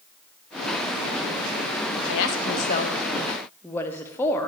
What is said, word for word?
Ask myself, what is it for?